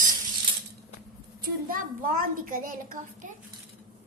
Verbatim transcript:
చుందా బాగుంది కదా హెలికాప్టర్.